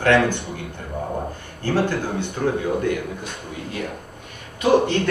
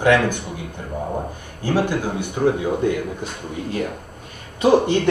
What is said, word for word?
vremenskog intervala, imate da vam iz struje diode jednaka struji jedan. To ide